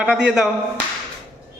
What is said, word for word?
Tata দিয়ে দাও।